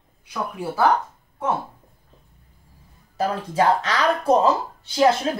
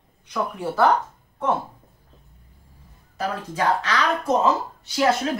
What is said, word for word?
সক্রিয়তা কম। তার মানে কি, যার আর কম সে আসলে